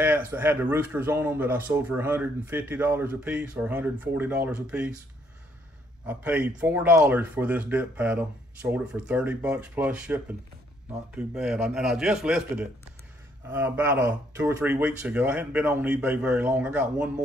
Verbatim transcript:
hats that had the roosters on them that I sold for one hundred fifty dollars a piece or one hundred forty dollars a piece. I paid four dollars for this dip paddle, sold it for thirty bucks plus shipping. Not too bad. And I just listed it uh, about a two or three weeks ago. I hadn't been on eBay very long. I got one more.